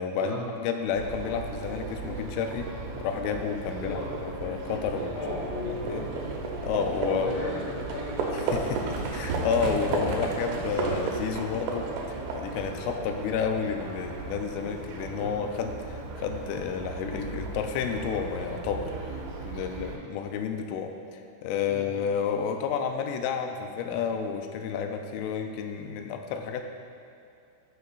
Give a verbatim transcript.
وبعدين جاب لعيب كان بيلعب في الزمالك اسمه بن شرقي، راح جابه وكان بيلعب في قطر اه و اه وراح جاب زيزو برضه. دي كانت خبطة كبيرة أوي لنادي الزمالك، لأن هو خد خد لعيب الطرفين بتوعه يعتبر المهاجمين بتوعه. آه، وطبعا عمال يدعم في الفرقة ويشتري لعيبة كتير، ويمكن من أكتر الحاجات